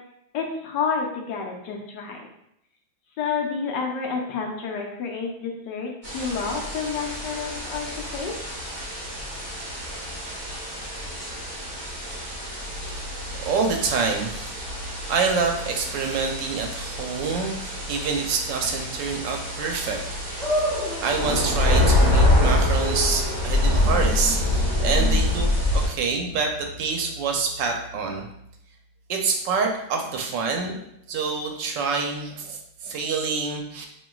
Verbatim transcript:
it's hard to get it just right. So, do you ever attempt to recreate desserts you love from restaurants or cafes? All the time. I love experimenting at home, even if it doesn't turn out perfect. I once tried to make macarons I did in Paris, and they looked okay, but the taste was spot on. It's part of the fun, so trying, failing,